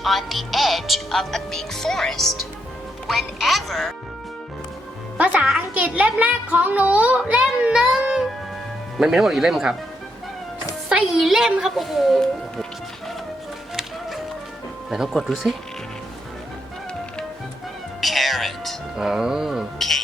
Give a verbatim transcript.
on the edge of a big forest. Whenever ภาษาอังกฤษเล่มแรกของหนูเล่มหนึ่งมันมีทั้งหมดกี่เล่มครับสี่เล่มครับโอ้โหไหนลองกดดูสิ carrot อ๋อ